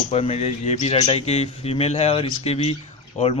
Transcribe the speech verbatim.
ऊपर मेरे ये भी रेड आई की फीमेल है और इसके भी ऑलमोस्ट